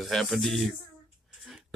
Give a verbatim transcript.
happened to you.